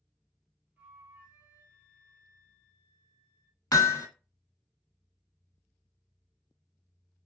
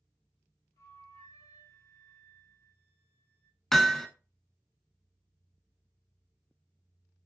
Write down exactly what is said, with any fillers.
(no speech)